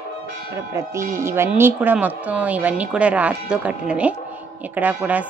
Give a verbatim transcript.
ఇక్కడ ప్రతి ఇవన్నీ కూడా మొత్తం ఇవన్నీ కూడా రాతితో కట్టినవే. ఇక్కడ కూడా